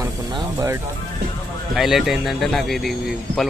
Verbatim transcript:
అనుకున్నా, but highlight ఏంటంటే నాకు ఇది ఉప్పల్